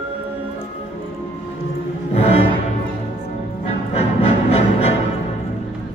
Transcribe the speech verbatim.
(no speech)